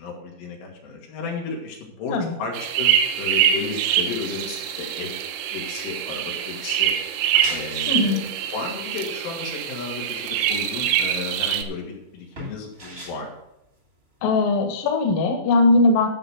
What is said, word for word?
Ne yapabildiğine gerçekten ölçüyor. Herhangi bir, işte, borç Tamam. harçlığı ödediğiniz, işte, bir ödemesi, işte, ev kredisi, araba kredisi, Hı hı. eee, var mı? Bir de şu an mesela kenarda köşede koyduğun, eee, herhangi böyle bir birikiminiz var mı? Eee, şöyle, yani, yine ben